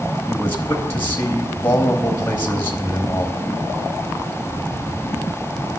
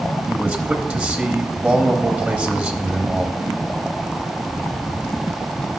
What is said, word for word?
He was quick to see vulnerable places in them all.